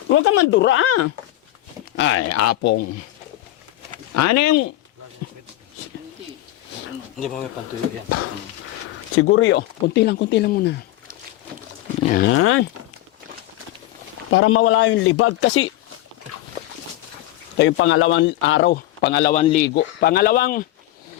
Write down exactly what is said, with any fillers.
Huwag ka mandura ah. Ay, apong. Ano yung... Hindi ba may pantuyo yan? Siguro yun. Kunti lang, kunti lang muna. Yan. Para mawala yung libag. Kasi ito yung pangalawang araw. Pangalawang ligo. Pangalawang